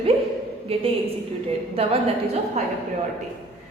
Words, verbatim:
will be getting executed, the one that is of higher priority.